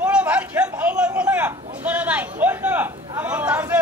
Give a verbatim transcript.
বড় ভাই খেল ভালো লাগলো না বড় ভাই ওই না আমার